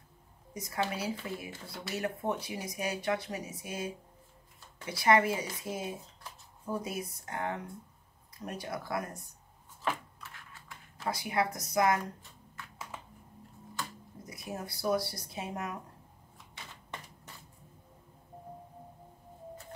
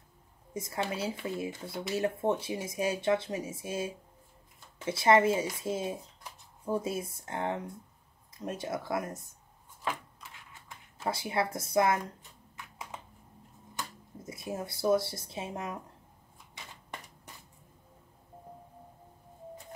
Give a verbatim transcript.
is coming in for you, because the Wheel of Fortune is here, Judgment is here, the Chariot is here, all these um, major arcanas. Plus you have the Sun, the King of Swords just came out.